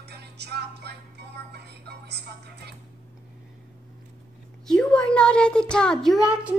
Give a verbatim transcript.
You are not at the top. You're acting